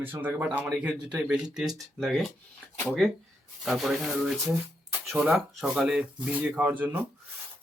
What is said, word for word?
মিশ্রণ থাকে, বাট আমার এই খেজুরটাই বেশি টেস্ট লাগে। ওকে, তারপর এখানে রয়েছে ছোলা, সকালে ভিজিয়ে খাওয়ার জন্য।